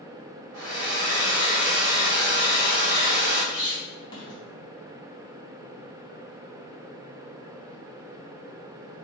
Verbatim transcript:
(no speech)